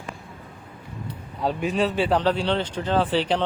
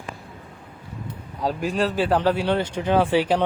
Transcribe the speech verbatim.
আর business বেত আমরা দিনের স্টুডেন্ট আছে এখানে